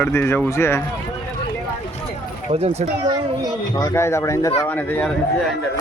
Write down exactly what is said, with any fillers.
અડધી જવું છે વજન છે. હવે કાંઈ આપણે અંદર જવાને તૈયાર છે અંદર